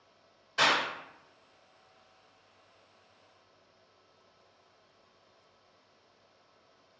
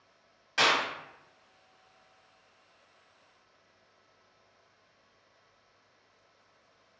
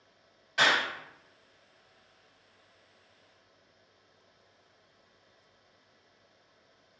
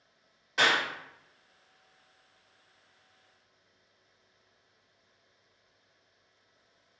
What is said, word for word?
(no speech)